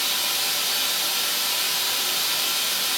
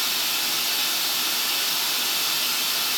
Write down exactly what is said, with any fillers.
(no speech)